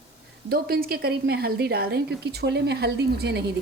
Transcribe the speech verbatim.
दो पिंच के करीब मैं हल्दी डाल रही हूँ क्योंकि छोले में हल्दी मुझे नहीं